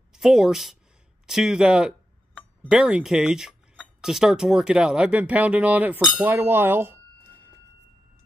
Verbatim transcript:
force to that bearing cage to start to work it out. I've been pounding on it for quite a while.